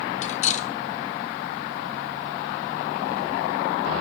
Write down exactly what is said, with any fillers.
(no speech)